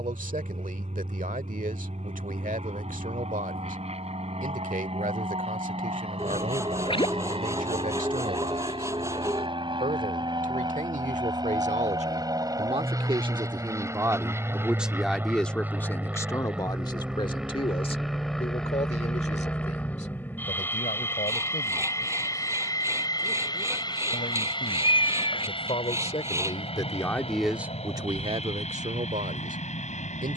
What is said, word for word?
Secondly, that the ideas which we have of external bodies indicate rather the constitution of our own body than the nature of external bodies. Further, to retain the usual phraseology, the modifications of the human body, of which the ideas represent external bodies as present to us, we recall the images of things, but they do not recall the figure of things. It follows, secondly, that the ideas which we have of external bodies